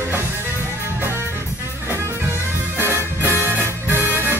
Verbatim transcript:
(no speech)